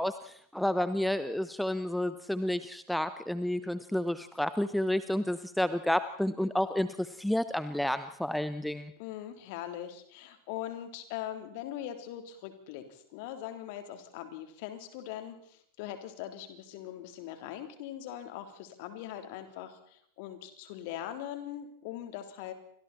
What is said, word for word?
aus. Aber bei mir ist schon so ziemlich stark in die künstlerisch-sprachliche Richtung, dass ich da begabt bin und auch interessiert am Lernen vor allen Dingen. Mhm, herrlich. Und, ähm, wenn du jetzt so zurückblickst, ne, sagen wir mal jetzt aufs Abi, fändest du denn, du hättest da dich 'n bisschen nur 'n bisschen mehr reinknien sollen, auch fürs Abi halt einfach und zu lernen, um das halt